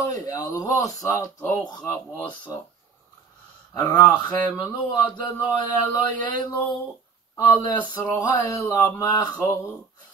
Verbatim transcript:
Elvosa tocha vosa. Rachemnu Adonai Eloheinu al Yisroel Amecho